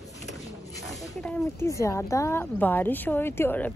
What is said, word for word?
के टाइम इतनी ज़्यादा बारिश हो रही थी और अब